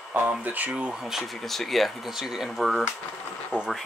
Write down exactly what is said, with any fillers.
um, that you, let's see if you can see, yeah, you can see the inverter over